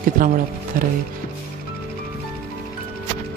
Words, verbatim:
कितना बड़ा पत्थर है।